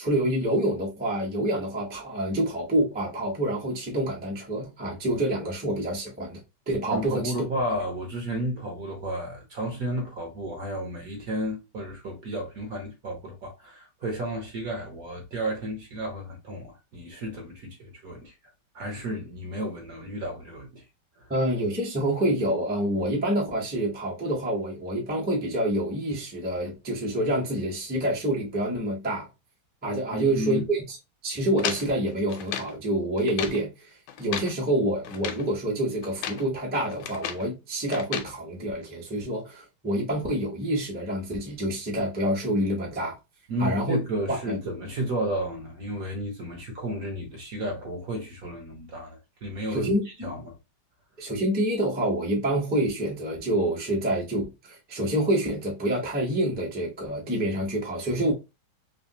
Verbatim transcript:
除了游游泳的话，有氧的话跑，呃，就跑步啊，跑步，然后骑动感单车啊，就这两个是我比较喜欢的。对，跑步和嗯跑步骑动。的话，我之前跑步的话，长时间的跑步，还有每一天或者说比较频繁的去跑步的话，会伤到膝盖，我第二天膝盖会很痛啊。你是怎么去解决这个问题的？还是你没有问能遇到过这个问题？嗯，有些时候会有，嗯，我一般的话是跑步的话，我我一般会比较有意识的，就是说让自己的膝盖受力不要那么大，啊就啊，就是说，因嗯，为其实我的膝盖也没有很好，就我也有点，有些时候我我如果说就这个幅度太大的话，我膝盖会疼第二天，所以说我一般会有意识的让自己就膝盖不要受力那么大啊，然后。你这个是怎么去做到的呢？因为你怎么去控制你的膝盖不会去受力那么大呢？里面有什么首先技巧吗？首先，第一的话，我一般会选择就是在就首先会选择不要太硬的这个地面上去跑，所以说